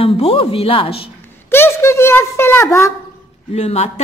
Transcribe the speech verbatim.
Un beau village. Qu'est-ce que tu as fait là-bas? Le matin.